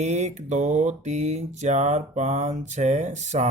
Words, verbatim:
एक दो तीन चार पाँच छः सात।